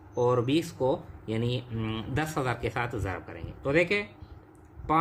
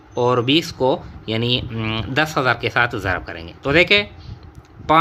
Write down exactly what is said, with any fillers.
और बीस को यानी दस हज़ार के साथ ज़रब करेंगे। तो देखें